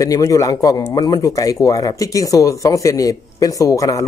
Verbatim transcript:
แต่นี่มันอยู่หลังกล้องมันมันอยู่ไกลกว่าครับที่จริงโซ่สองเส้นนี่เป็นโซ่ขนาด